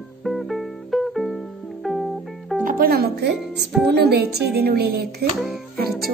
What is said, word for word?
അപ്പോൾ നമുക്ക് സ്പൂൺ ഉപയോഗിച്ച് ഇതിനുള്ളിലേക്ക് നിറച്ചു